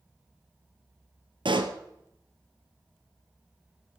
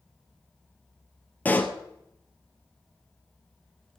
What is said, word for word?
(no speech)